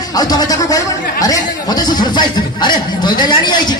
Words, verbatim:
ଆଉ ତମେ ତାକୁ କହିବ ଆରେ ମତେ ସେ ସରପ୍ରାଇଜ ଦେବେ ଆରେ ତୋ ଜାଣି ଯାଇଛି